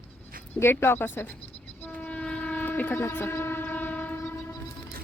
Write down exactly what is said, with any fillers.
Gate lock असेल इकडनंच.